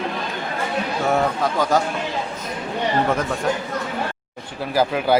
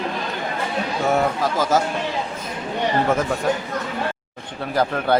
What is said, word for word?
तर टाकू आता, तुम्ही बघत बसा. चिकन काय आपल्याला ट्राय